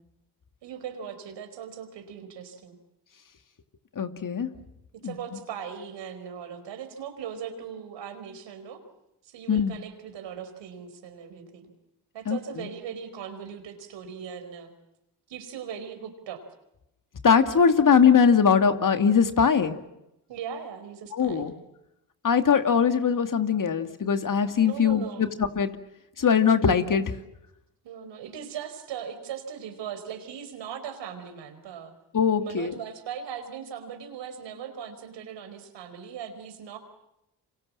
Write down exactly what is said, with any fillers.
You can watch it. That's also pretty interesting. Okay. It's about spying and all of that. It's more closer to our nation, no? So you will Hmm. connect with a lot of things and everything. That's also Okay. very, very convoluted story and uh, keeps you very hooked up. That's what the Family Man is about. Uh, uh, he's a spy. Yeah, yeah, he's a spy. Oh. I thought always it was about something else because I have seen No, no, few clips of no. it, so I do not like it. No, no. It is just uh, it's just a reverse. Like he is not a family man. Uh, Manoj Okay. Vajpayee has been somebody who has never concentrated on his family, and he's not.